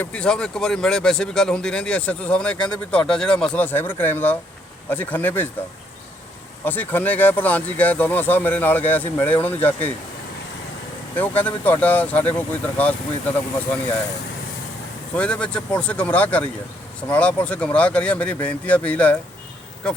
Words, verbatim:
Deputy ਸਾਹਿਬ ਨੂੰ ਇੱਕ ਵਾਰੀ ਮਿਲੇ, ਵੈਸੇ ਵੀ ਗੱਲ ਹੁੰਦੀ ਰਹਿੰਦੀ। ਐਸਐਚਓ ਸਾਹਿਬ ਨੇ ਕਹਿੰਦੇ ਵੀ ਤੁਹਾਡਾ ਜਿਹੜਾ ਮਸਲਾ ਸਾਈਬਰ ਕ੍ਰਾਈਮ ਦਾ ਅਸੀਂ ਖੰਨੇ ਭੇਜਤਾ। ਅਸੀਂ ਖੰਨੇ ਗਏ, ਪ੍ਰਧਾਨ ਜੀ ਗਏ, ਦੋਨੋਂ ਸਾਹਿਬ ਮੇਰੇ ਨਾਲ ਗਏ, ਅਸੀਂ ਮਿਲੇ ਉਹਨਾਂ ਨੂੰ ਜਾ ਕੇ, ਤੇ ਉਹ ਕਹਿੰਦੇ ਵੀ ਤੁਹਾਡਾ ਸਾਡੇ ਕੋਲ ਕੋਈ ਦਰਖਾਸਤ ਕੋਈ ਇੱਦਾਂ ਦਾ ਕੋਈ ਮਸਲਾ ਨਹੀਂ ਆਇਆ ਹੈ। ਸੋ ਇਹਦੇ ਵਿੱਚ ਪੁਲਿਸ ਗੁੰਮਰਾਹ ਕਰ ਰਹੀ ਹੈ, ਸਮਰਾਲਾ ਪੁਲਿਸ ਗੁੰਮਰਾਹ ਕਰ ਰਹੀ ਹੈ। ਮੇਰੀ ਬੇਨਤੀ ਅਪੀਲ ਹੈ ਕਿ